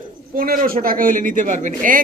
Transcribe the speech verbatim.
পনেরোশো টাকা হলে নিতে পারবেন।